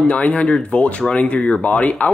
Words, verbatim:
nine hundred volts running through your body. I